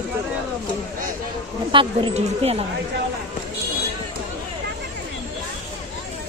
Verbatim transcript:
Pak berdiri lah.